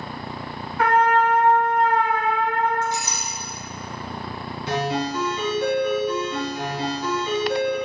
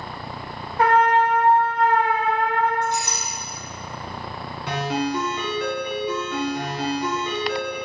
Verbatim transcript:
(no speech)